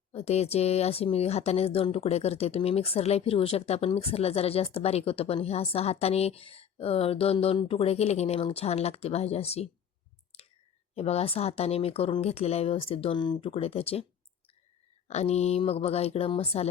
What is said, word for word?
ते जे असे मी हातानेच दोन तुकडे करते. तुम्ही मिक्सरलाही फिरवू शकता, पण मिक्सरला जरा जास्त बारीक होतं. पण हे असं हाताने दोन दोन तुकडे केले की नाही मग छान लागते भाजी अशी. हे बघा असं हाताने मी करून घेतलेलं आहे व्यवस्थित दोन तुकडे त्याचे. आणि मग बघा इकडं मसाला